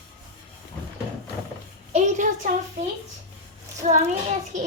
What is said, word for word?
এইটা হচ্ছে আমার ফ্রিজ। তো আমি আজকে